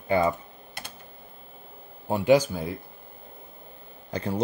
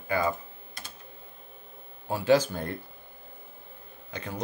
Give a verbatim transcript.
app on Deskmate, I can look